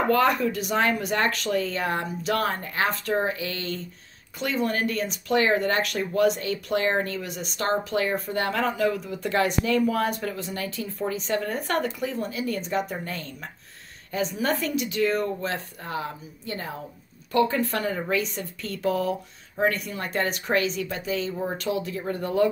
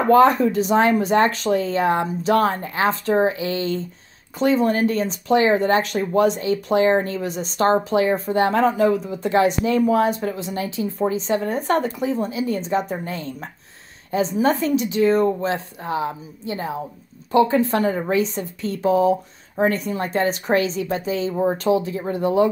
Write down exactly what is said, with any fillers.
Wahoo design was actually um, done after a Cleveland Indians player that actually was a player, and he was a star player for them. I don't know what the guy's name was, but it was in nineteen forty-seven, and that's how the Cleveland Indians got their name. It has nothing to do with, um, you know, poking fun at a race of people or anything like that. It's crazy, but they were told to get rid of the logo.